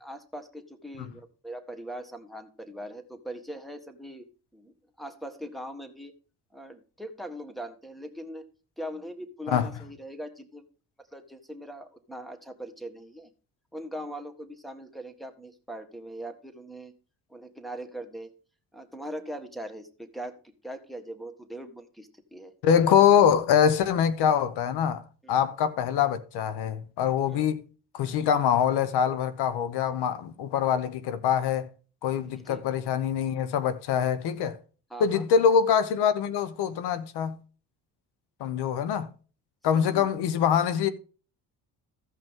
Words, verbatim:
आसपास के, चूंकि हाँ मेरा परिवार संभ्रांत परिवार है तो परिचय है सभी। आसपास के गांव में भी ठीक ठाक लोग जानते हैं, लेकिन क्या उन्हें भी बुलाना हाँ सही रहेगा जिन्हें, मतलब जिनसे मेरा उतना अच्छा परिचय नहीं है? उन गांव वालों को भी शामिल करें क्या अपनी इस पार्टी में, या फिर उन्हें उन्हें किनारे कर दें? अ, तुम्हारा क्या विचार है इस पे? क्या क्या किया जाए? बहुत उधेड़ बुन की स्थिति है। देखो, ऐसे में क्या होता है ना, हम्म। आपका पहला बच्चा है और वो हम्म। भी खुशी का माहौल है, साल भर का हो गया, मा- ऊपर वाले की कृपा है, कोई जी जी। दिक्कत परेशानी नहीं है, सब अच्छा है, ठीक है। हाँ तो हाँ। जितने लोगों का आशीर्वाद मिला उसको उतना अच्छा, समझो, है ना। कम से हम्म। कम इस बहाने से